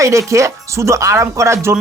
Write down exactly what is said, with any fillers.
দেখে শুধু আরাম করার জন্য